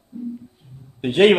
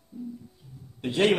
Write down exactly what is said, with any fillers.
thì duy